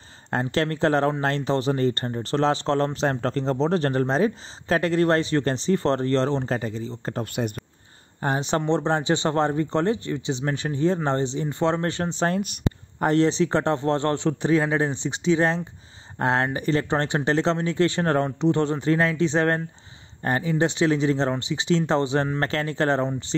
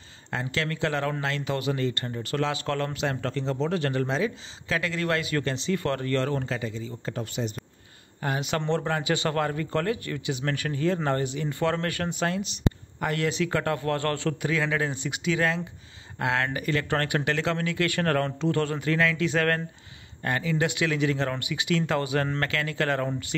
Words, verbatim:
and chemical around nine thousand eight hundred. So last columns I am talking about the general merit. Category wise you can see for your own category cut-off size. And some more branches of R V College which is mentioned here now is Information Science. I S E cutoff was also three hundred sixty rank, and Electronics and Telecommunication around two thousand three hundred ninety-seven, and Industrial Engineering around sixteen thousand, Mechanical around